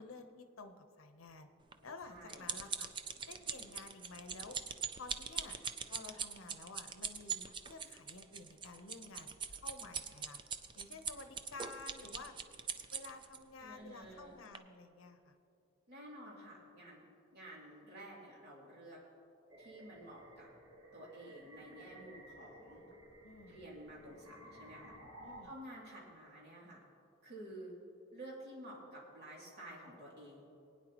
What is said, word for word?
เลื่อนที่ตรงกับสายงานแล้วหลังจากนั้นล่ะค่ะได้เปลี่ยนงานอีกไหมแล้วพอที่เนี่ยพอเราทำงานแล้วอ่ะมันมีเงื่อนไขอย่างอื่นในการเลื่อนงานเข้าใหม่ไหมคะอย่างเช่นสวัสดิการหรือว่าเวลาทำงานเวลาเข้างานอะไรเงี้ยค่ะแน่นอนค่ะงานงานแรกเนี่ยเราเลือกที่มันเหมาะกับตัวเองในแง่มุมของเรียนมาตรงสายใช่ไหมคะพองานถัดมาเนี่ยค่ะคือเลือกที่เหมาะกับไลฟ์สไตล์ของตัวเอง